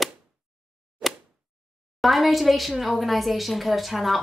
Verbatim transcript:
My motivation and organisation could have turned out